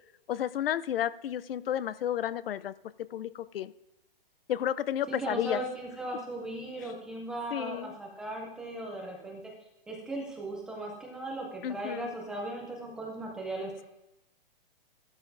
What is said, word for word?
O sea, es una ansiedad que yo siento demasiado grande con el transporte público que te juro que he tenido Sí, que no sabes pesadillas. quién se va a subir o quién va a a Sí. sacarte, o de repente es que el susto, más que nada lo que traigas, Ujú. o sea, obviamente son cosas materiales